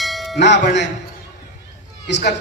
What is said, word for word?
ना बने, इसका